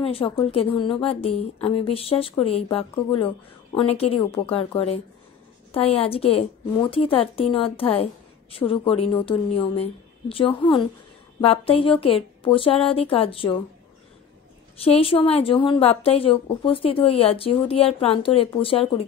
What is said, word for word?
আমি সকলকে ধন্যবাদ দিই। আমি বিশ্বাস করি এই বাক্যগুলো অনেকেরই উপকার করে। তাই আজকে মথি তার তিন অধ্যায় শুরু করি নতুন নিয়মে। যোহন বাপ্তাইজকের প্রচারাদি কার্য। সেই সময় যোহন বাপ্তাইজক উপস্থিত হইয়া যিহুদিয়ার প্রান্তরে প্রচার করিতে